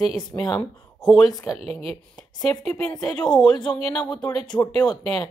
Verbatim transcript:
इसमें हम होल्स कर लेंगे। सेफ्टी पिन से जो होल्स होंगे ना वो थोड़े छोटे होते हैं,